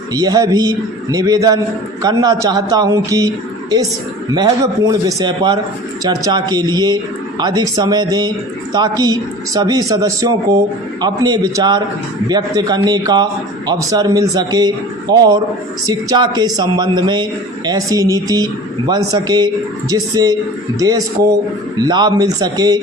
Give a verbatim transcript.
यह भी निवेदन करना चाहता हूं कि इस महत्वपूर्ण विषय पर चर्चा के लिए अधिक समय दें ताकि सभी सदस्यों को अपने विचार व्यक्त करने का अवसर मिल सके और शिक्षा के संबंध में ऐसी नीति बन सके जिससे देश को लाभ मिल सके।